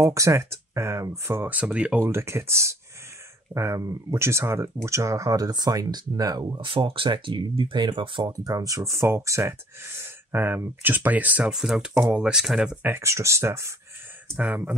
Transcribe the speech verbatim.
box set um, for some of the older kits, um, which is harder, which are harder to find now. A fork set, you'd be paying about forty pounds for a fork set, um, just by itself without all this kind of extra stuff. Um, and